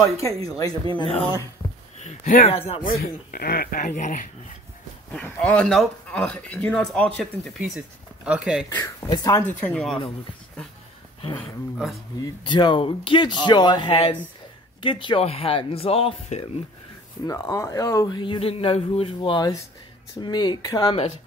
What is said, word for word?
Oh, you can't use a laser beam anymore. No. Yeah, it's not working. Uh, I got it. Oh, nope. Oh, you know, it's all chipped into pieces. Okay. It's time to turn you off. Uh, Joe, get oh, your hand, get your hands off him. No, oh, you didn't know who it was. It's me, Kermit.